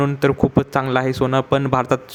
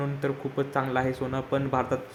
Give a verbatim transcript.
म्हणून तर खूपच चांगलं आहे सोनं. पण भारतात